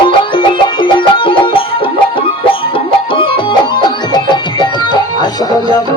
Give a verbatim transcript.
আসবো যাব